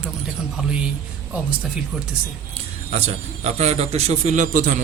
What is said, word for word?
মোটামুটি এখন ভালোই অবস্থা ফিল করতেছে। আচ্ছা, আপনারা ডক্টর শফিউল্লাহ প্রধান